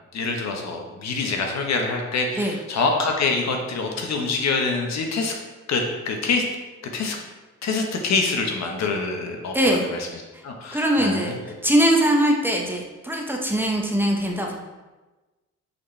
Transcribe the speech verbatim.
예를 들어서 미리 제가 설계를 할 때 네. 정확하게 이것들이 어떻게 움직여야 되는지 테스 그 그 케이스 그 테스 테스트 케이스를 좀 만들어 보라고 예. 말씀하셨죠? 그러면 음. 인제 진행 사항할 때 이제 프로젝트가 진행 진행된다고